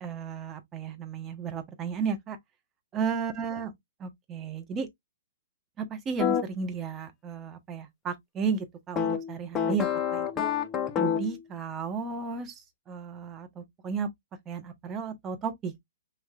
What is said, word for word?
eee, apa ya namanya, beberapa pertanyaan ya, Kak. Eee, oke, jadi apa sih yang sering dia, eee, apa ya, pakai gitu, Kak, untuk sehari-hari? Apakah itu hoodie, kaos, eee, atau pokoknya pakaian aparel atau topi?